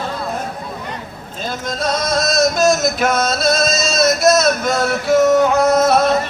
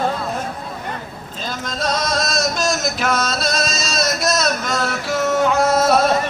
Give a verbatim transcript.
يمنى من كان يقبل كوعه